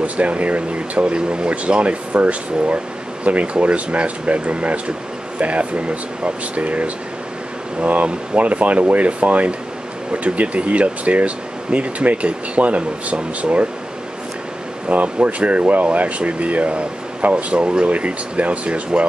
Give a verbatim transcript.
was down here in the utility room, which is on a first floor. Living quarters, master bedroom, master bathroom is upstairs. Um, wanted to find a way to find or to get the heat upstairs. Needed to make a plenum of some sort. Um, works very well, actually. The uh, pellet stove really heats the downstairs well.